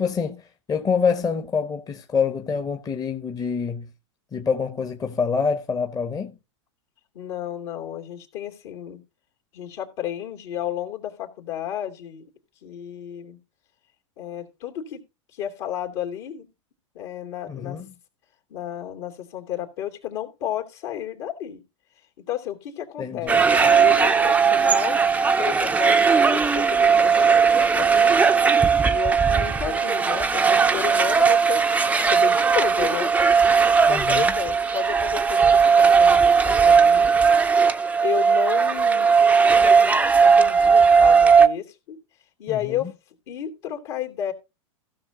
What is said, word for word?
tipo assim, eu conversando com algum psicólogo, tem algum perigo de, de ir pra alguma coisa que eu falar, de falar pra alguém? Não, não. A gente tem assim, a gente aprende ao longo da faculdade que é, tudo que, que é falado ali é, na, Uhum, nas- na, na sessão terapêutica não pode sair dali. Então, assim, o que que entendi. acontece? Esse profissional, ele, ele, ele trabalha com pessoas e a gente nunca viu, né? Porque ser humano vai ser, ser bem de tudo, né? Só que acontece, pode acontecer do que você está falando ali. Eu não, a gente atendia um caso desse, e aí eu Uhum. f- ir trocar ideia